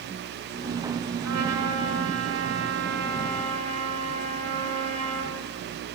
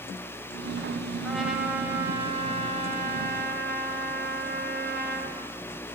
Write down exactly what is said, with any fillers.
(no speech)